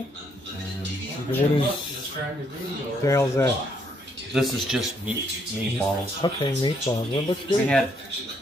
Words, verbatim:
What the hell's that? This is just meat, meatballs. Okay, meatballs. Well, looks good. We had